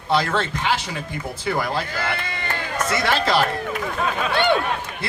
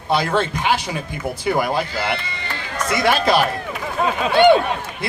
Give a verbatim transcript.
Uh, you're very passionate people too. I like that. See that guy?